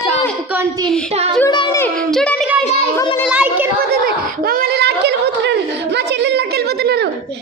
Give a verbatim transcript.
చూడండి చూడండి మమ్మల్ని లాక్కెళ్ళిపోతుంది మమ్మల్ని లాక్కెళ్ళిపోతున్నారు మా చెల్లెలు లాక్కెళ్ళిపోతున్నారు